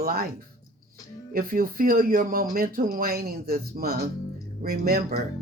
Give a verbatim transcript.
life. If you feel your momentum waning this month, remember,